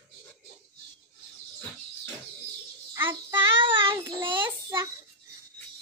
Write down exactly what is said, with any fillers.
आता वाजले